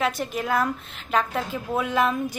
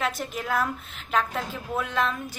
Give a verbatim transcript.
কাছে গেলাম, ডাক্তারকে বললাম যে